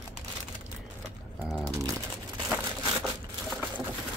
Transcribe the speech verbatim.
Um,